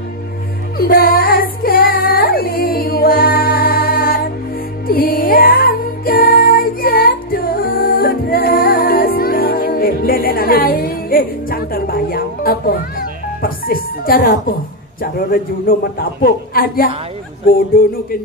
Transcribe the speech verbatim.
Mbak sekaliwan tiang kejatuh tresno. Eh, lelen eh, canter bayang. Apa? Persis. Cara apa? Cara Rejuno metapuk. Ada. Bodoh nu